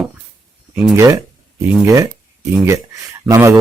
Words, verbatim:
இங்கே இங்கே இங்கே நமக்கு